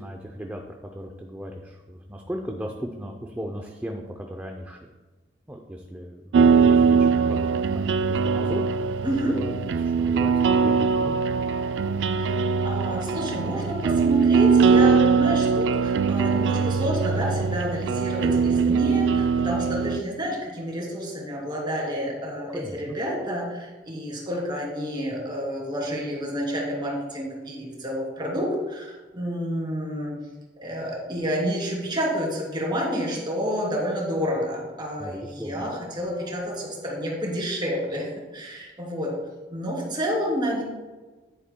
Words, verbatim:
на этих ребят, про которых ты говоришь, насколько доступна условно схема, по которой они шли? Ну, если слушай, можно посмотреть, я понимаю, что немножко сложно, да, всегда анализировать извне, потому что ты же не знаешь, какими ресурсами обладали э, эти ребята и сколько они э, вложили в изначальный маркетинг и в целом в продукт. М, э, И они еще печатаются в Германии, что довольно дорого. А я безусловно. хотела печататься в стране подешевле. Вот. Но в целом,